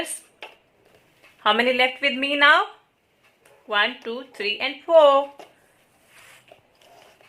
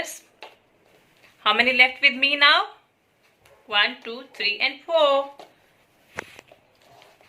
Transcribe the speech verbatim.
How many left with me now? One, two, three, and four.